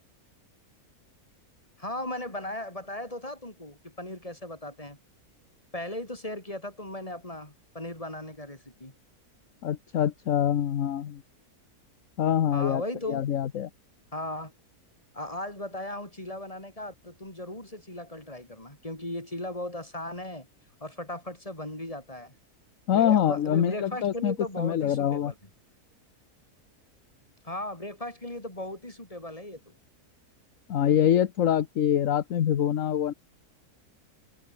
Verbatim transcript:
हाँ मैंने बनाया बताया तो था तुमको कि पनीर कैसे बताते हैं। पहले ही तो शेयर किया था तुम मैंने अपना पनीर बनाने का रेसिपी। अच्छा अच्छा, हाँ हाँ हाँ हाँ, हाँ याद वही तो। याद याद है। हाँ आ- आज बताया हूँ चीला बनाने का, तो तुम जरूर से चीला कल ट्राई करना, क्योंकि ये चीला बहुत आसान है और फटाफट से बन भी जाता है। हाँ ब्रे, हाँ, मुझे लगता है ब्रेकफास्ट के उसमें लिए तो कुछ समय बहुत ही लग रहा होगा। सूटेबल है। हाँ ब्रेकफास्ट के लिए तो बहुत ही सूटेबल है ये तो। हाँ, यही है थोड़ा कि रात में भिगोना होगा।